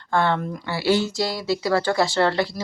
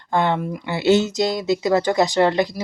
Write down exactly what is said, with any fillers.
আম এই যে দেখতে পাচ্ছ ক্যাস্টর অয়েলটা কিন্তু